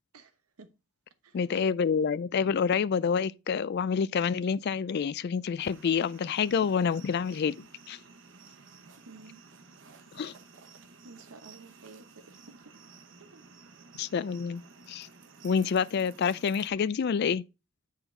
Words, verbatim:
نتقابل نتقابل قريب وأدوّقِك واعمل لِك كمان اللي أنتِ عايزاه، يعني شوفي أنتِ بتحبي إيه أفضل حاجة وأنا ممكن أعملها لِك. إمم. إن شاء الله خير بإذن الله. إن شاء الله. وأنتِ بقى بت بتعرفي تعملي الحاجات دي والّا إيه؟